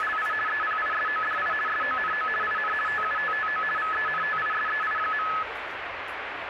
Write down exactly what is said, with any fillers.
(no speech)